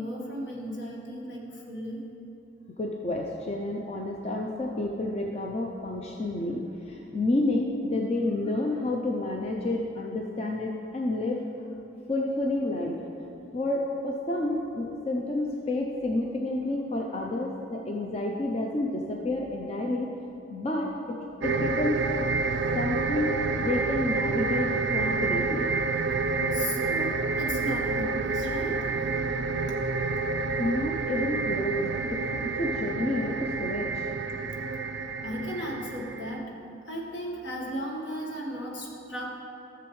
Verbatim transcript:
more from anxiety like fully? Good question. And honest answer, people recover functionally, meaning that they learn how to manage it, understand it, and live fulfilling life. For for some, m- symptoms fade significantly. For others, the anxiety doesn't disappear entirely, but it it becomes something they can navigate confidently. So it's not hopeless, right? Not even close. It's it's a journey, not a switch. I can accept that. I think as long as I'm not stuck